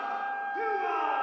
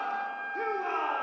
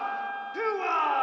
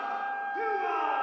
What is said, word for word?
Two